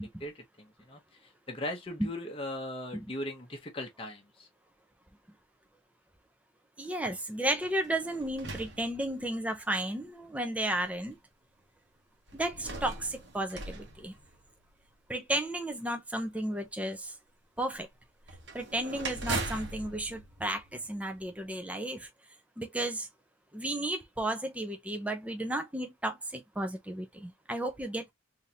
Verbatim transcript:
integrated things, you know, the gratitude dur- uh, during difficult times. Yes, gratitude doesn't mean pretending things are fine when they aren't. That's toxic positivity. Pretending is not something which is perfect. Pretending is not something we should practice in our day to day life, because we need positivity, but we do not need toxic positivity. I hope you get.